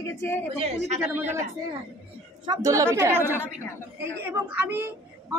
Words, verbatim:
গেছে এবং পুলি পিঠাটা মজা লাগছে সব দোলা পিঠা এবং আমি